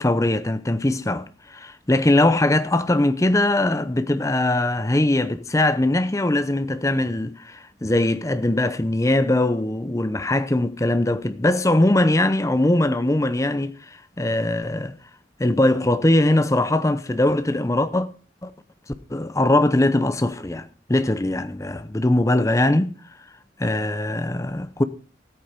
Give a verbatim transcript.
فورية، تنفيذ فوري. لكن لو حاجات اكتر من كده بتبقى هي بتساعد من ناحية، ولازم انت تعمل زي تقدم بقى في النيابة و- والمحاكم والكلام ده وكده. بس عموما يعني عموما عموما يعني آه البيروقراطية هنا صراحة في دولة الامارات قربت اللي هي تبقى صفر، يعني ليترلي، يعني بدون مبالغة يعني. آه